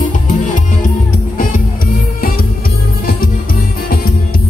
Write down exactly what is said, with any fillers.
(no speech)